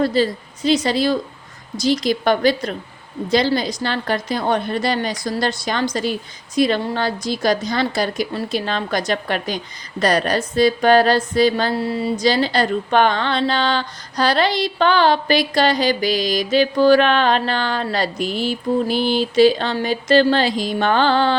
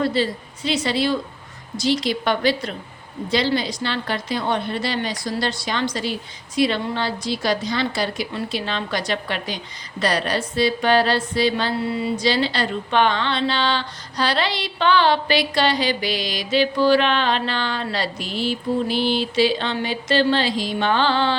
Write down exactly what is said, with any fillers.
उस दिन श्री सरयू जी के पवित्र जल में स्नान करते हैं और हृदय में सुंदर श्याम शरीर श्री रघुनाथ जी का ध्यान करके उनके नाम का जप करते हैं। दरस परस मंजन अरूपाना हरई पाप कह वेद पुराना नदी पुनीत अमित महिमा।